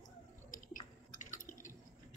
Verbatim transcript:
(no speech)